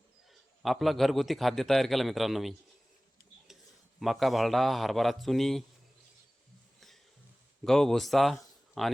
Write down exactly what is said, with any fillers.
आपला घरगुती खाद्य तयार केलं मित्रांनो मी. मका, भालडा, हरभरा चुनी, गहू भुस्सा